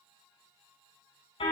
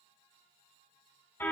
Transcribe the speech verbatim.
(no speech)